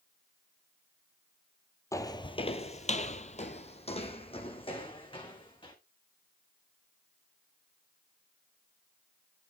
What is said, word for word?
(no speech)